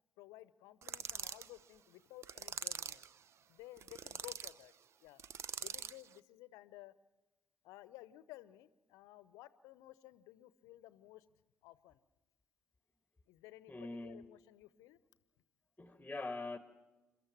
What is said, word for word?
provide compliments and all those things without any judging it. They they should go for that. Yeah, this is it. This is it. And uh, uh, yeah, you tell me, uh, what emotion do you feel the most often? Is there any particular Mm, emotion you feel? yeah,